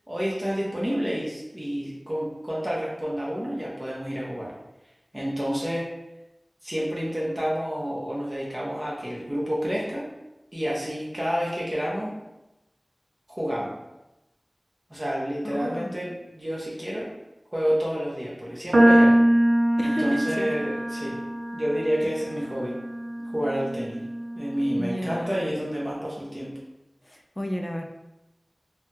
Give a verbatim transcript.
Hoy estás disponible y, y con, con tal responda uno, ya podemos ir a jugar. Entonces, siempre intentamos o nos dedicamos a que el grupo crezca y así cada vez que queramos, jugamos. O sea, Ah, literalmente yo si quiero, juego todos los días, porque siempre hay algo. sí. Entonces, sí, yo diría que ese es mi hobby, jugar al tenis. Es mi, me Ya. encanta y es donde más paso el tiempo. Oye, a ver.